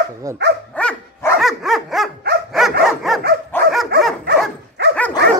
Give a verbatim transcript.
شغال.